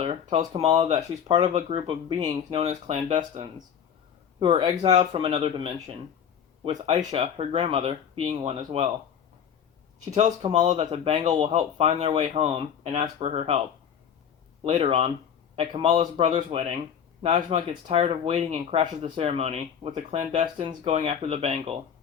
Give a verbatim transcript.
tells Kamala that she's part of a group of beings known as clandestines, who are exiled from another dimension, with Aisha, her grandmother, being one as well. She tells Kamala that the bangle will help find their way home and asks for her help. Later on, at Kamala's brother's wedding, Najma gets tired of waiting and crashes the ceremony, with the clandestines going after the bangle.